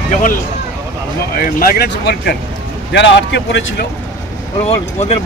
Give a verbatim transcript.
যেমন migrant worker যারা আটকে পড়েছিল ওদের